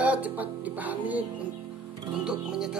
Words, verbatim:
cepat dipahami untuk menyedot